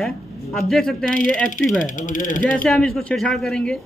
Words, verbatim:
आप देख सकते हैं ये एक्टिव है। जैसे हम इसको छेड़छाड़ करेंगे